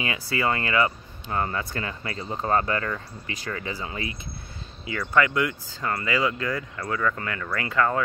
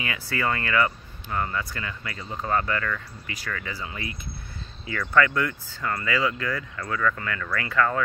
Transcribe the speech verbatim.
it, sealing it up. Um, that's going to make it look a lot better. Be sure it doesn't leak. Your pipe boots, um, they look good. I would recommend a rain collar.